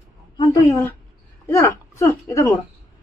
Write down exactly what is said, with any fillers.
हाँ तो ये वाला इधर आ, सुन इधर मोड़ा।